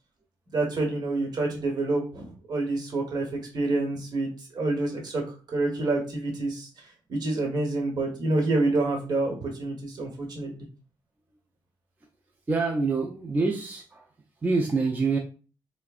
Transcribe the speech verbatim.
That's when, you know, you try to develop all this work life experience with all those extracurricular activities, which is amazing. But you know, here we don't have the opportunities, unfortunately. Yeah, you know, this this is Nigeria.